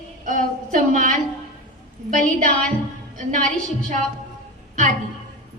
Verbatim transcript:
सम्मान, बलिदान, नारी शिक्षा आदि।